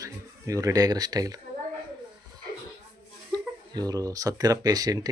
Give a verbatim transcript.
ಇವ್ರು ರೆಡಿಯಾಗಿರೋ ಸ್ಟೈಲ್. ಇವರು ಸತ್ತಿರೋ ಪೇಷಂಟ್